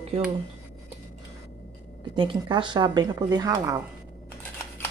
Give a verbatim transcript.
Que eu que tem que encaixar bem pra poder ralar, ó.